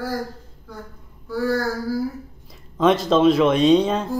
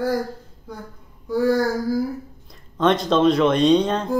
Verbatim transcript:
Antes dá um joinha.